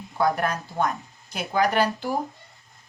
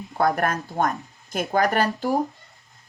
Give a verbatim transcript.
quadrant one. Okay, quadrant two,